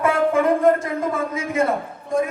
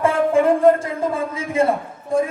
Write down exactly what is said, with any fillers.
पडून जर चेंडू बादलीत गेला तरी